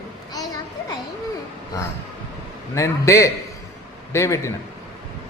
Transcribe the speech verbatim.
నేను day day పెట్టిన